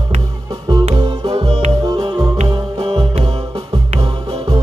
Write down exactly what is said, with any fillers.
(no speech)